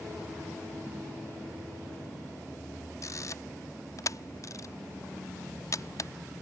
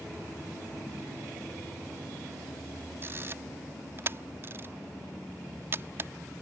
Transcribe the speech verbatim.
(no speech)